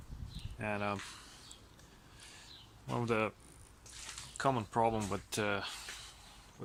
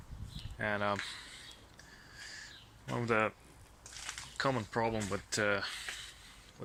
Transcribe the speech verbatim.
And um, one of the common problem with uh,